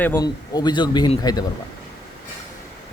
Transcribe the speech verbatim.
এবং অভিযোগবিহীন খাইতে পারবা।